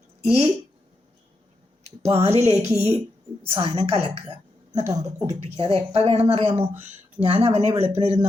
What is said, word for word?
ഈ പാലിലേക്ക് ഈ സാധനം കലക്കുക, എന്നിട്ട് അങ്ങോട്ട് കുടിപ്പിക്കുക. അത് എപ്പോൾ വേണമെന്നറിയാമോ? ഞാൻ അവനെ വെളുപ്പിനൊരു